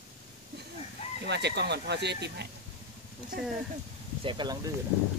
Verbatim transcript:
นี่มาเจ็กกล้องก่อนพ่อซื้อไอติมให้เจอกำลังดื้อ